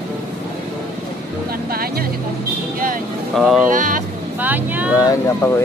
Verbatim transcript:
Bukan banyak sih kok. Ya, oh. Banyak. Banyak Pak.